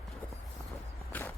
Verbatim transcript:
(no speech)